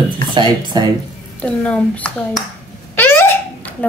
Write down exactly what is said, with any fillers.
Side, side. The numb side.